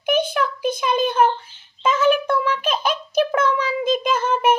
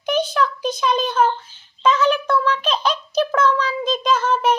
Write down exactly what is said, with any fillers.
যতই শক্তিশালী হও, তাহলে তোমাকে একটি প্রমাণ দিতে হবে।